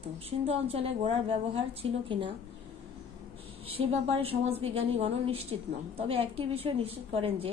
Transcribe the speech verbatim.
সিন্ধু অঞ্চলে ঘোড়ার ব্যবহার ছিল কিনা সে ব্যাপারে সমাজবিজ্ঞানীগণ নিশ্চিত নন, তবে একটি বিষয় নিশ্চিত করেন যে